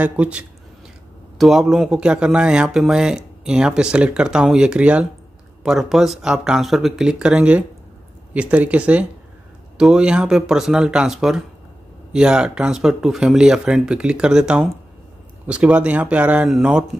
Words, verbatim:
है कुछ। तो आप लोगों को क्या करना है, यहाँ पे मैं यहाँ पे सेलेक्ट करता हूँ एक रियाल पर्पज़। आप ट्रांसफ़र पे क्लिक करेंगे इस तरीके से। तो यहाँ पे पर्सनल ट्रांसफ़र या ट्रांसफ़र टू फैमिली या फ्रेंड पे क्लिक कर देता हूँ। उसके बाद यहाँ पे आ रहा है नॉट